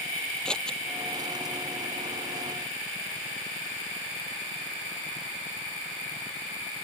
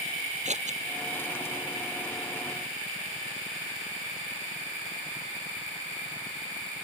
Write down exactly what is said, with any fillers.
(no speech)